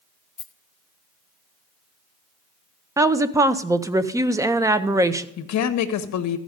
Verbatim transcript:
How is it possible to refuse Anne admiration? You can't make us believe